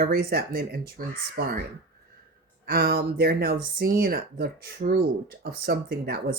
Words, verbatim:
Raise happening and transpiring. Um, they're now seeing the truth of something that was